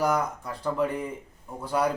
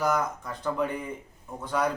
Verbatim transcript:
కష్టపడి ఒకసారి